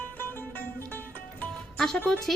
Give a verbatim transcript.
আশা করছি